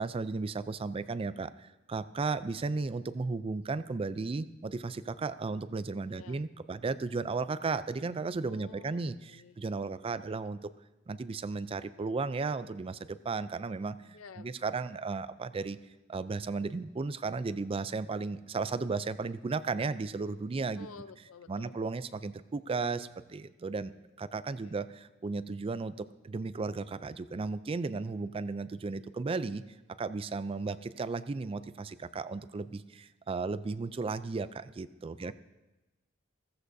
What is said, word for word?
Selanjutnya bisa aku sampaikan ya Kak, Kakak bisa nih untuk menghubungkan kembali motivasi Kakak, eee, untuk belajar Iya. Mandarin kepada tujuan awal Kakak. Tadi kan Kakak sudah menyampaikan nih, Oke. tujuan awal Kakak adalah untuk nanti bisa mencari peluang ya untuk di masa depan, karena memang Iya, mungkin sekarang, betul. eee, apa, dari, eee, bahasa Mandarin pun sekarang jadi bahasa yang paling salah satu bahasa yang paling digunakan ya di seluruh dunia gitu. Betul betul Di mana betul. peluangnya semakin terbuka seperti itu dan Kakak kan juga punya tujuan untuk demi keluarga Kakak juga. Nah mungkin dengan menghubungkan dengan tujuan itu kembali, Kakak bisa membangkitkan lagi nih motivasi Kakak untuk lebih, eee, lebih muncul lagi ya Kak gitu. Kira